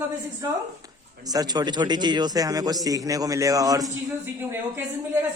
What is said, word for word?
Sir छोटी छोटी चीजों से हमें कुछ सीखने को मिलेगा और चीजों सीखने को मिलेगा। कैसे मिलेगा?